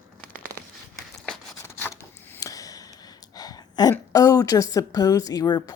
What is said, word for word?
And oh, just suppose you were